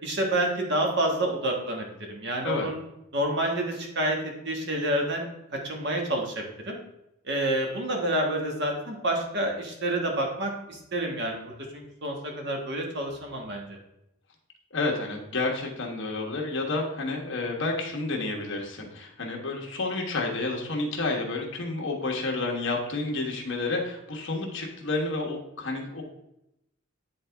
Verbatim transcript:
İşe belki daha fazla odaklanabilirim. Yani, Evet. onun normalde de şikâyet ettiği şeylerden kaçınmaya çalışabilirim. Eee, bununla beraber de zaten başka işlere de bakmak isterim, yani, burada çünkü sonsuza kadar böyle çalışamam bence. Evet, hani, gerçekten de öyle olabilir ya da, hani, eee, belki şunu deneyebilirsin. Hani, böyle, son üç ayda ya da son iki ayda, böyle, tüm o başarılarını, yaptığın gelişmeleri, bu somut çıktılarını ve o, hani, o